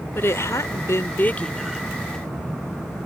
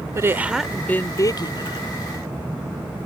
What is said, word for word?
but it hadn't been big enough.